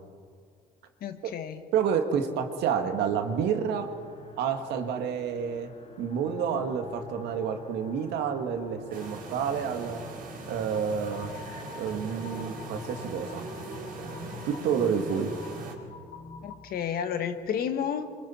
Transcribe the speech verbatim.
Ok. Proprio per poi spaziare dalla birra al salvare il mondo, al far tornare qualcuno in vita, all'essere immortale, al eh, ehm, qualsiasi cosa. Tutto quello che vuoi. Ok, allora il primo